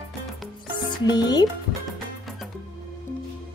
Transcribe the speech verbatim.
sleep,